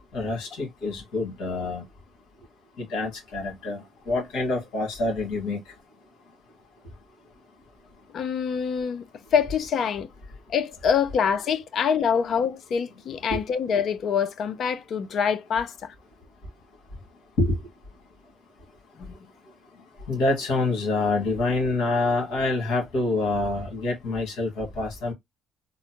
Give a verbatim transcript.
Rustic is good. Uh, it adds character. What kind of pasta did you make? Um, fettuccine. It's a classic. I love how silky and tender it was compared to dried pasta. That sounds uh, divine. Uh, I'll have to uh, get myself a pasta